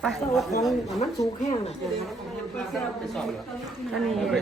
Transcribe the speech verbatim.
ไปมันสูงแห้งเลยตอนนี้